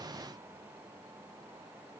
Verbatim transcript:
(no speech)